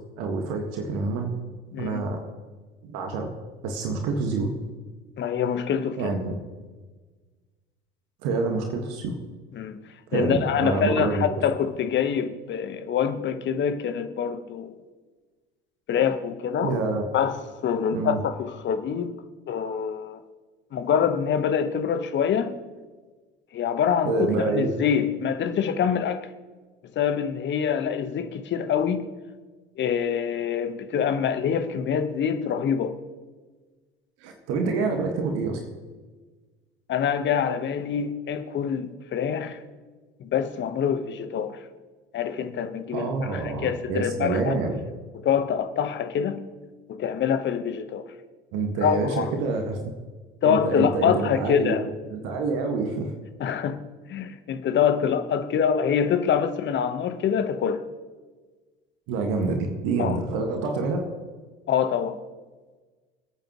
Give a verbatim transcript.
او الفرايد تشيكن عموما انا بعشقه، بس مشكلته الزيوت. ما هي مشكلته فين؟ يعني فعلا مشكلته الزيوت. مم. لان فاهم، انا انا انا بقول فعلا حتى لك. كنت جايب آه، وجبة كده كانت برضو فراخ وكده، يا بس مم. للأسف الشديد آه، مجرد إن هي بدأت تبرد شوية هي عبارة عن كتلة من ما الزيت، ما قدرتش أكمل أكل بسبب إن هي لا الزيت كتير قوي. آه، بتبقى مقلية في كميات زيت رهيبة. طب انت جاي على بالك تاكل ايه اصلا؟ أنا جاي على بالي آكل فراخ بس معمولة بالفيجيتار. عارف أنت لما تجيب الفرخة كده اه يا صدر الفرخة سلام. وتقعد تقطعها كده وتعملها في الفيجيتار، انت يا باشا طعمها كده، انت تقعد انت انت تلقطها كده. متعلي متعلي قوي. انت تقعد تلقط كده هي تطلع بس من على النار كده تاكلها. لا جامده، دي دي جامده. اه. طب بتعرف تعملها؟ اه طبعا.